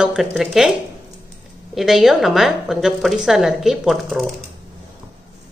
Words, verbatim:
அளவுக்கு எடுத்துருக்கேன். இதையும் நம்ம கொஞ்சம் பொடிசா நறுக்கி போட்டுக்குறோம்.